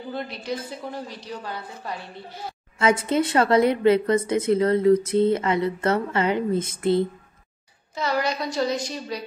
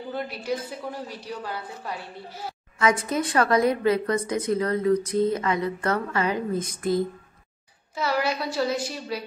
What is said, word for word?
পুরো ডিটেলসে কোনো ভিডিও বানাতে পারিনি। আজকে সকালের ব্রেকফাস্টে ছিল লুচি, আলুর দম আর মিষ্টি। তো আমরা এখন চলে এসেছি ব্রেক